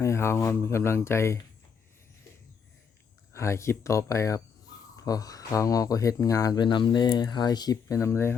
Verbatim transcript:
ให้หาวมีกำลังใจถ่ายคลิปต่อไปครับพอหาวก็เฮ็ดงานไปนำเน่ถ่ายคลิปไปนำเน่